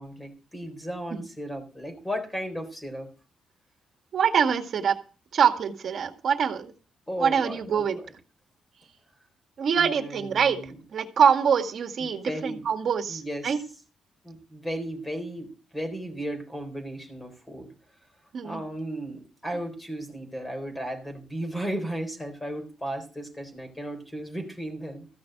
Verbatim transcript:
Like pizza on syrup. Like what kind of syrup? Whatever syrup, chocolate syrup, whatever, Oh whatever you God, go oh with. God. Weird thing, right? Mm, Like combos, you see different very, combos, right? yes, very, very, very weird combination of food. Hmm. Um, I would choose neither. I would rather be by myself. I would pass discussion. I cannot choose between them.